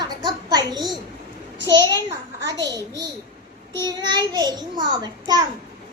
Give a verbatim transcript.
கனகப்பள்ளி, சேரன் மகாதேவி, திருநெல்வேலி மாவட்டம்.